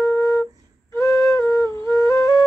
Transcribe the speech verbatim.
(no speech)